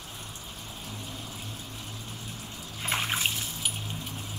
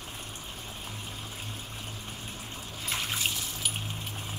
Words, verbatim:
(no speech)